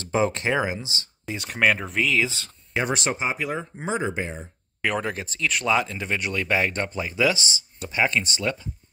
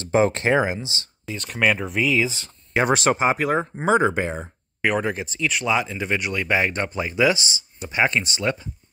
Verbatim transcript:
Bo Karens. These Commander V's. The ever so popular Murder Bear. The order gets each lot individually bagged up like this. The packing slip.